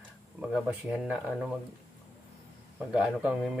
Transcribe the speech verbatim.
magabasihan na ano mag mag-ano kang